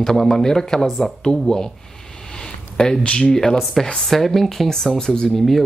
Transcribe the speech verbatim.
Então a maneira que elas atuam é de... elas percebem quem são os seus inimigos